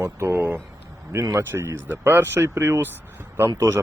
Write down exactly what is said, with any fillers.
то він наче їздить. Перший Prius, там теж